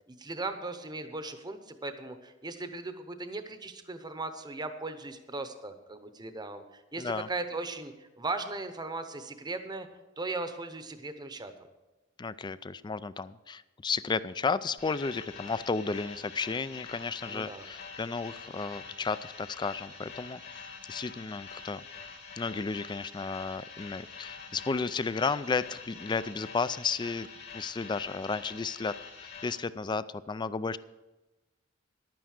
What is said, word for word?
И Telegram просто имеет больше функций, поэтому если я передаю какую-то некритическую информацию, я пользуюсь просто как бы "Телеграмом". Если Да. какая-то очень важная информация, секретная, то я воспользуюсь секретным чатом. Окей, то есть можно там вот секретный чат использовать или там автоудаление сообщений, конечно Ну же, да. для новых э, чатов, так скажем. Поэтому действительно как-то многие люди, конечно, именно используют Telegram для, этих бе- для этой безопасности. Если даже раньше десять лет, десять лет назад вот намного больше